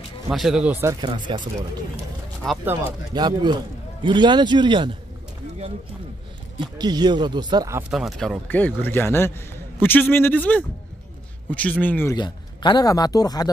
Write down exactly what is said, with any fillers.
Mana shu yerda do'stlar kraskasi bor ekan. Avtomat. Gap yo'q. Yurganicha yurgani. Yurgani uch yuz ming. ikki yevro do'stlar, avtomat korobka, yurgani uch yuz ming dedingizmi? uch yuz ming yurgan. Qanaqa motor hadi